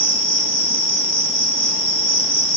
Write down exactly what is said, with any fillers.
(no speech)